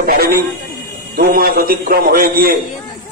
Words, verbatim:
পারেনি। দু মাস অতিক্রম হয়ে গিয়ে